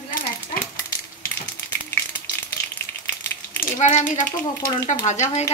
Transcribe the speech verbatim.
দিলাম একটা। এবারে আমি দেখো ফোড়নটা ভাজা হয়ে গেছে।